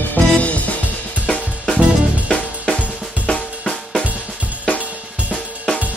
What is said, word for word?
(no speech)